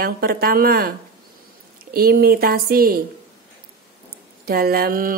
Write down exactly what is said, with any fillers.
Yang pertama, imitasi. Dalam